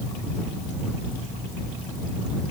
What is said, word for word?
(no speech)